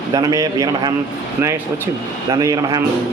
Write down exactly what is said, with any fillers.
ధనమే నమః నెక్స్ట్ వచ్చి ధనమే నమః